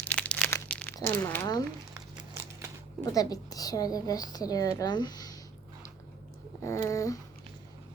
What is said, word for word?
Tamam. Bu da bitti. Şöyle gösteriyorum. Ee,